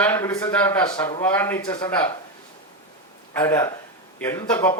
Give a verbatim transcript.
పిలిచేట సర్వాన్ని ఇచ్చేస్తాడ. ఆయన ఎంత గొప్ప